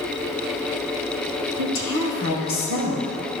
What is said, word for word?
The Terrifier is summoned.